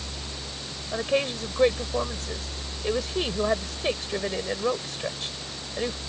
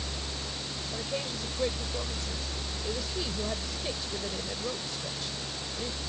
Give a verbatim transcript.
On occasions of great performances, it was he who had the stakes driven in and ropes stretched, and who